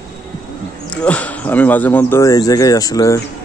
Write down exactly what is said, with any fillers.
আমি মাঝে মধ্যে এই জায়গায় আসলে